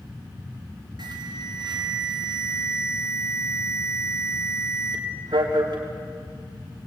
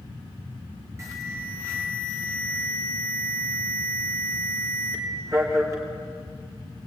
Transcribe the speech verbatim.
Traffic.